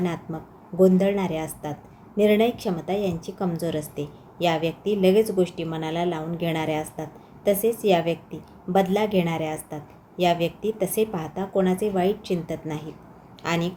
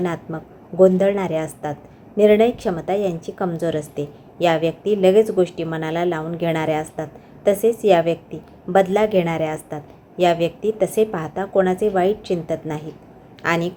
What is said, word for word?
भावनात्मक, गोंधळणाऱ्या असतात. निर्णय क्षमता यांची कमजोर असते. या व्यक्ती लगेच गोष्टी मनाला लावून घेणाऱ्या असतात. तसेच या व्यक्ती बदला घेणाऱ्या असतात. या व्यक्ती तसे पाहता कोणाचे वाईट चिंतत नाहीत आणि